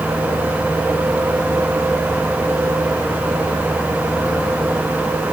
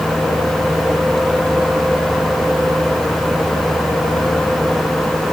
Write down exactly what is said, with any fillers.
(no speech)